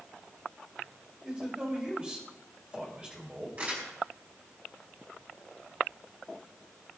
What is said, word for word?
It's of no use, thought Mister Mole.